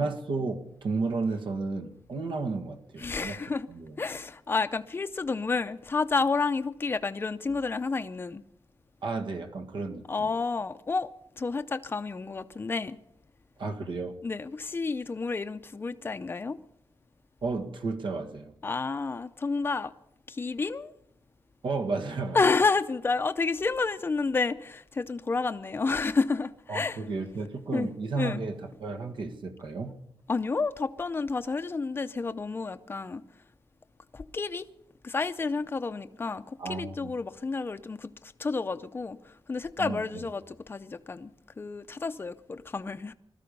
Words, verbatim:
영화 속 동물원에서는 꼭 나오는 것 같아요. 아, 약간 필수 동물? 사자, 호랑이, 코끼리 약간 이런 친구들이랑 항상 있는. 아, 네, 약간 그런 느낌. 어, 어? 저 살짝 감이 온 것 같은데. 아, 그래요? 네, 혹시 이 동물의 이름 두 글자인가요? 어, 두 글자 맞아요. 아, 정답. 기린? 어, 맞아요. 아, 진짜요? 어, 되게 쉬운 거 내셨는데 제가 좀 돌아갔네요. 아, 그게 근데 조금 네, 이상하게 네. 답변한 게 있을까요? 아니요, 답변은 다 잘 해주셨는데 제가 너무 약간 코끼리? 그 사이즈를 생각하다 보니까 코끼리 아, 쪽으로 막 생각을 좀 굳, 굳혀져가지고 근데 색깔 아, 네. 말해주셔가지고 다시 약간 그 찾았어요, 그거를 감을.